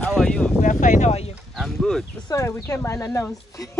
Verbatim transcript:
How are you? We are fine. How are you? I'm good. Sorry, we came unannounced.